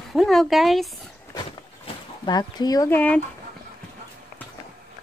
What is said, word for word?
Hello guys, back to you again.